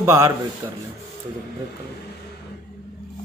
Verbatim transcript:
बाहर ब्रेक कर लें तो ब्रेक कर लें।